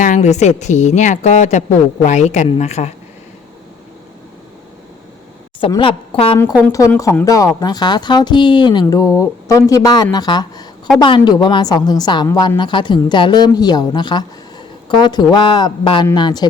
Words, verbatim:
นางหรือเศรษฐีเนี่ยก็จะปลูกไว้กันนะคะสำหรับความคงทนของดอกนะคะเท่าที่หนึ่งดูต้นที่บ้านนะคะเขาบานอยู่ประมาณ สองถึงสาม วันนะคะถึงจะเริ่มเหี่ยวนะคะก็ถือว่าบานนานใช้